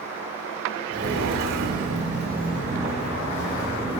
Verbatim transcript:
(no speech)